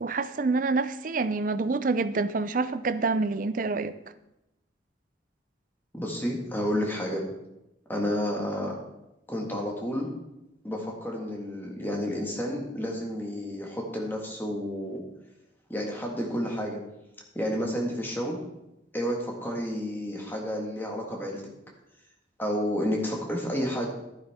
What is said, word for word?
وحاسة ان انا نفسي يعني مضغوطة جدا، فمش عارفة بجد اعمل ايه. انت ايه رأيك؟ بصي هقول لك حاجة. أنا كنت على طول بفكر إن ال... يعني الإنسان لازم يحط لنفسه يعني حد لكل حاجة. يعني مثلا أنت في الشغل اوعي تفكري حاجة ليها علاقة بعيلتك، أو إنك تفكري في أي حاجة